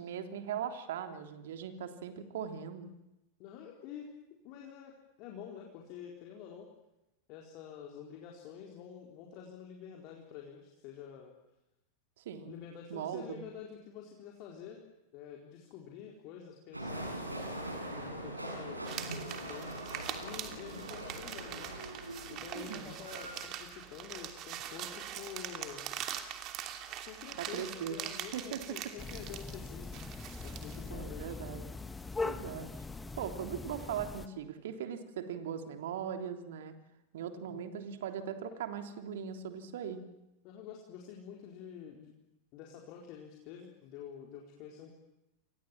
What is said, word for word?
mesmo e relaxar, né? Hoje em dia a gente tá sempre correndo. Uhum, e, mas é, é bom, né? Porque, querendo ou não, essas obrigações vão, vão trazendo liberdade pra gente, seja... Sim. Liberdade financeira, liberdade do que você quiser fazer, é, descobrir coisas, pensar... Então a gente acaba participando Pô, foi muito bom falar contigo. Fiquei feliz que você tem boas memórias, né? Em outro momento a gente pode até trocar mais figurinhas sobre isso aí. Eu gosto, gostei muito de, de, dessa troca que a gente teve, de eu, de eu te conhecer